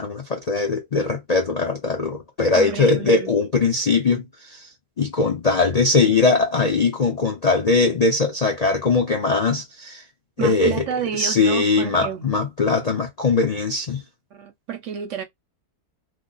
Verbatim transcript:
a una falta de, de- de respeto, la verdad. Lo hubiera dicho desde Horrible. un principio y con tal de seguir a- ahí, con, con tal de, de sa- sacar como que más, Más plata eh, de ellos, ¿no? sí, más, Porque, más plata, más conveniencia. porque literal.